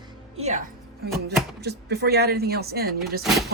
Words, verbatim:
Yeah, I mean, just, just before you add anything else in, you just